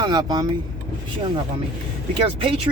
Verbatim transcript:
hung up on me. She hung up on me because Patriot